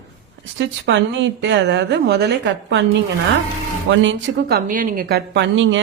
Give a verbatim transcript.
stitch பண்ணிட்டு, அதாவது முதல்ல கட் பண்ணிங்கன்னா ஒன் இன்ச்சுக்கும் கம்மியாக நீங்கள் கட் பண்ணிங்க